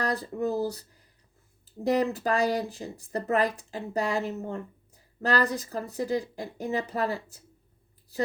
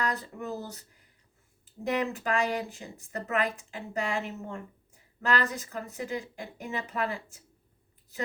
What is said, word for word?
as rules named by ancients, the bright and burning one. Mars is considered an inner planet, so